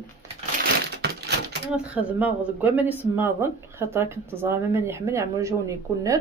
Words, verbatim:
انا تخدمها دك ماني سماضن خاطر كنت زعما ماني يحمل يعملوا جوني يكون